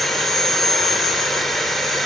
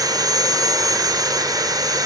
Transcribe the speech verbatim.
(no speech)